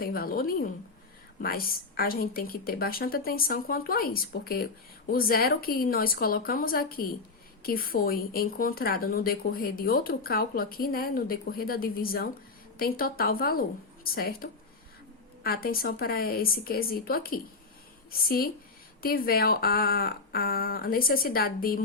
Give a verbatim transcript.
tem valor nenhum. Mas a gente tem que ter bastante atenção quanto a isso, porque o zero que nós colocamos aqui, que foi encontrado no decorrer de outro cálculo aqui, né, no decorrer da divisão, tem total valor, certo? Atenção para esse quesito aqui. Se tiver a, a necessidade de